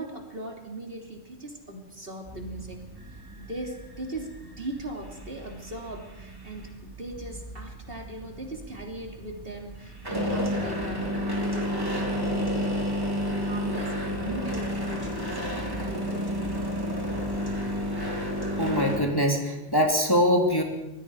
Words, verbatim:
not applaud immediately, they just absorb the music. They, they just detox, they absorb, and they just, after that, you know, they just carry it with them. And after they Oh my goodness, that's so beautiful.